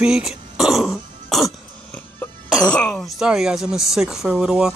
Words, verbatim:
speak. Sorry guys, I've been sick for a little while.